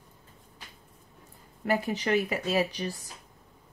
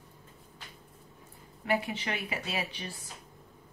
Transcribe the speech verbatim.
making sure you get the edges